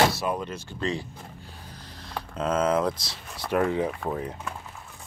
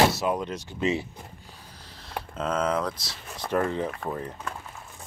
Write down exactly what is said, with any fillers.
solid as could be. Uh, let's start it up for you.